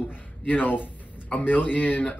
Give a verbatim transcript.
you know, a million